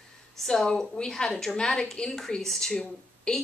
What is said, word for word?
So we had a dramatic increase to